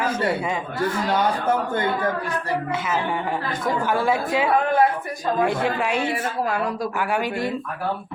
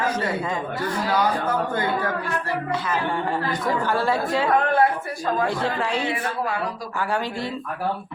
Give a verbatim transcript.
হ্যাঁ হ্যাঁ হ্যাঁ খুব ভালো লাগছে। এই যে প্রাইজ আগামী দিন